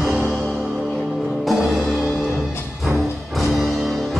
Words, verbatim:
(no speech)